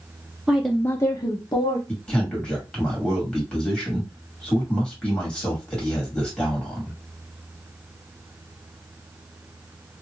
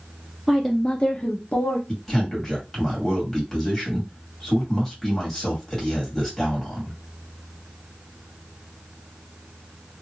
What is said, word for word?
by the mother who bore... He can't object to my worldly position, so it must be myself that he has this down on.